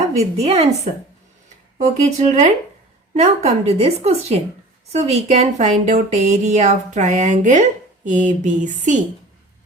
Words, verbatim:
with the answer. Okay children, now come to this question. So we can find out area of triangle A B C.